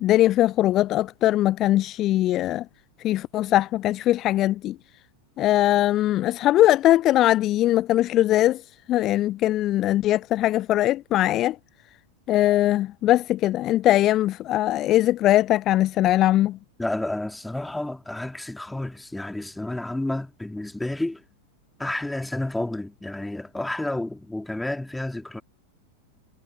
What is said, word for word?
الدنيا فيها خروجات اكتر، ما كانش آه، في فسح، ما كانش فيه الحاجات دي. أم، اصحابي وقتها كانوا عاديين، ما كانوش لزاز يعني، كان دي اكتر حاجة فرقت معايا. أه، بس كده. انت ايام ف- آه، ايه ذكرياتك عن الثانوية العامة؟ لا بقى أنا الصراحة عكسك خالص، يعني الثانوية العامة بالنسبة لي أحلى سنة في عمري، يعني أحلى و- وكمان فيها ذكريات